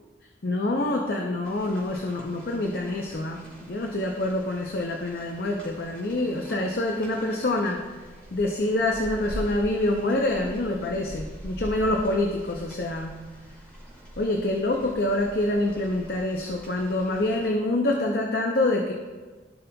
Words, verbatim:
No, ta- no, no, eso no, no permitan eso, ¿ah? Yo no estoy de acuerdo con eso de la pena de muerte. Para mí, o sea, eso de que una persona decida si una persona vive o muere, a mí no me parece, mucho menos los políticos, o sea, oye, qué loco que ahora quieran implementar eso, cuando más bien en el mundo están tratando de que